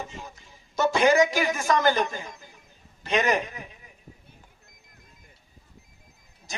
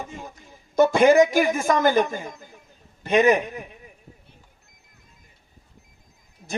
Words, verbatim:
तो फेरे किस दिशा में लेते हैं? फेरे